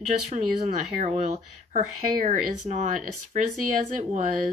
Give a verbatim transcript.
just from using that hair oil, her hair is not as frizzy as it was.